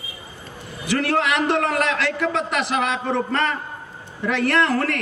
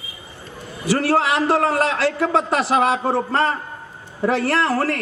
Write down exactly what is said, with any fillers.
जुन यो आन्दोलनलाई ऐक्यबद्ध सभाको रूपमा र यहाँ हुने